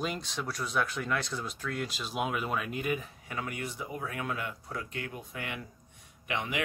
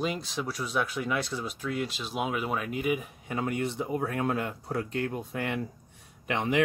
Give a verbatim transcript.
links, which was actually nice because it was three inches longer than what I needed. And I'm going to use the overhang. I'm going to put a gable fan down there.